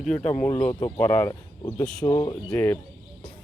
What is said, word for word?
ভিডিওটা মূলত করার উদ্দেশ্য যে